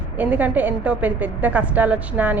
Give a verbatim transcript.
ఎందుకంటే ఎంతో పెద్ద పెద్ద కష్టాలు వచ్చినా